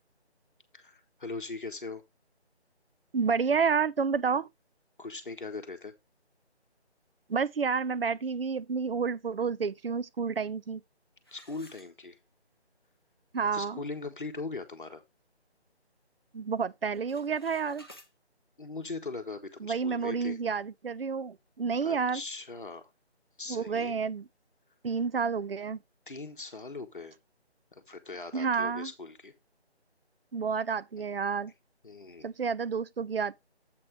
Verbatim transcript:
Hello जी, कैसे हो? बढ़िया यार, तुम बताओ। कुछ नहीं, क्या कर रहे थे? बस यार, मैं बैठी हुई अपनी ओल्ड फोटोज देख रही हूँ स्कूल टाइम की। स्कूल टाइम की? अच्छा, हाँ। स्कूलिंग कंप्लीट हो गया तुम्हारा? बहुत पहले ही हो गया था यार। मुझे तो लगा अभी तुम वही स्कूल में ही थी। मेमोरीज याद कर रही हूँ। नहीं यार। अच्छा। हो गए सही। हैं। तीन साल हो गए हैं। तीन साल हो गए? अब फिर तो याद आती होगी हाँ। स्कूल की। बहुत आती है यार। हम्म। सबसे ज्यादा दोस्तों की याद।